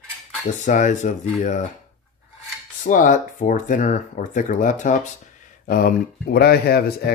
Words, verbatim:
the size of the uh, slot for thinner or thicker laptops. Um, what I have is